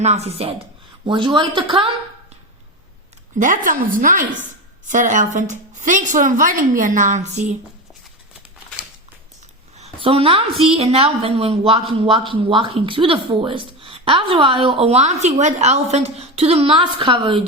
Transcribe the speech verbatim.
Nancy said. Would you like to come? That sounds nice, said the elephant. Thanks for inviting me, Nancy. So Nancy and the elephant went walking, walking, walking through the forest. After a while, Anansi led the elephant to the moss-covered